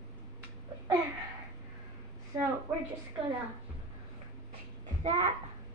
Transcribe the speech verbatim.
So we're just gonna take that